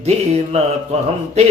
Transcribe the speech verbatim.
देना तो हम